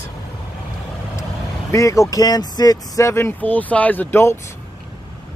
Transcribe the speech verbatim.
Vehicle can sit seven full-size adults.